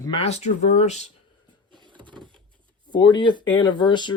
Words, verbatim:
Masterverse fortieth anniversary